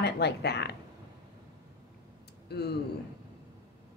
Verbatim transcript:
it like that. Ooh.